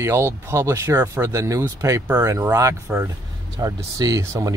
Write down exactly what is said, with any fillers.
The old publisher for the newspaper in Rockford. It's hard to see so many